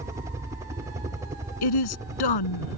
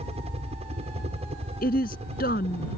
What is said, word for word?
It is done.